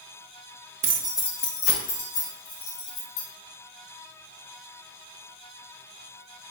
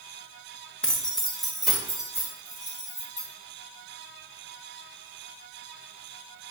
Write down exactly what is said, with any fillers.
(no speech)